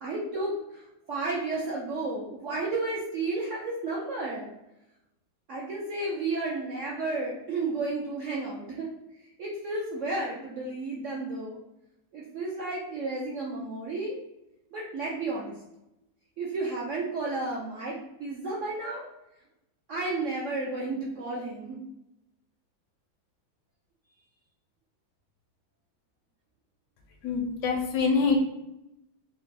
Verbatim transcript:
I took five years ago. Why do I still have this number? I can say we are never going to hang out. It feels weird to delete them though. It feels like erasing a memory. But let's be honest. If you haven't called uh, Mike Pizza by now, I'm never going to call him. Definitely.